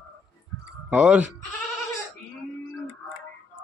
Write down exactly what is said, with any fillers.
और